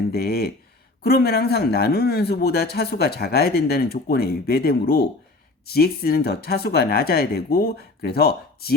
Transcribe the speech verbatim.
되는데 그러면 항상 나누는 수보다 차수가 작아야 된다는 조건에 위배되므로 지엑스는 더 차수가 낮아야 되고 그래서